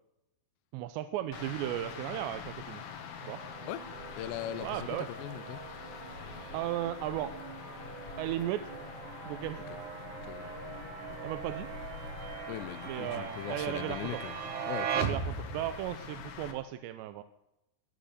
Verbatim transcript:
Au moins cent fois, mais je l'ai vu le, la semaine dernière avec ma copine. Tu vois? Ouais. Et elle a la ah, bah ouais. copine, donc euh, ah bon. Elle est muette, donc elle, okay. elle m'a pas dit. Oui, mais, mais euh, elle, elle avait l'air contente. Ouais, elle avait l'air contente. Bah, attends, c'est beaucoup embrassé quand même avant.